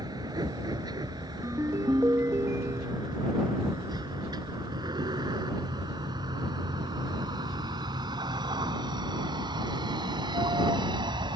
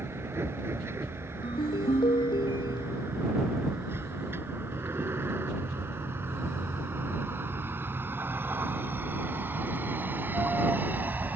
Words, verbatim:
(no speech)